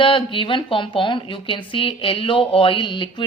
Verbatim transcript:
The given compound, you can see yellow oil liquid